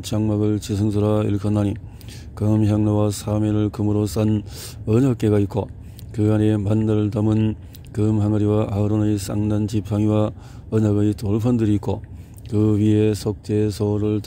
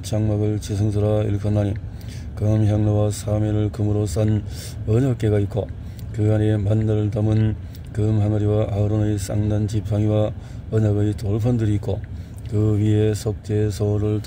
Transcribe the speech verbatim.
장막을 지성소라 일컫나니 검 향로와 사면을 금으로 싼 언역궤가 있고 그 안에 만나를 담은 금 항아리와 아론의 쌍난 지팡이와 언약의 돌판들이 있고 그 위에 석재 소를